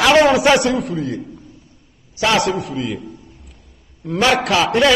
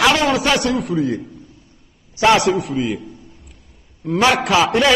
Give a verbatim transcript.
adoon saasay u fuliyeen saasay u fuliyeen marka